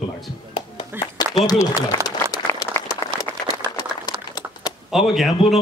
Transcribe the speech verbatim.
geluid. Baie geluid. Aber Gambo